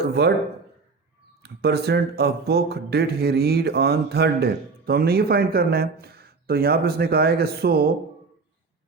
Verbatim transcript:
What percent of book did he read on third day, तो हमने ये find करना है। तो यहाँ पे उसने कहा है कि सो